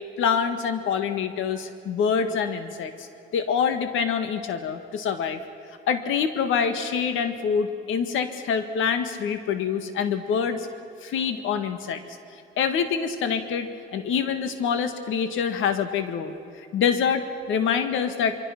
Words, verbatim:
Plants and pollinators, birds and insects, they all depend on each other to survive. A tree provides shade and food, insects help plants reproduce, and the birds feed on insects. Everything is connected, and even the smallest creature has a big role. Desert remind us that